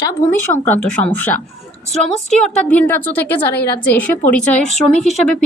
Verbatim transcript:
একটা ভূমি সংক্রান্ত সমস্যা। শ্রমশ্রী অর্থাৎ ভিন রাজ্য থেকে যারা এই রাজ্যে এসে পরিচয়ের শ্রমিক হিসেবে